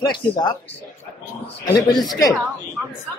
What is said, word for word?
reflected up, and it would escape.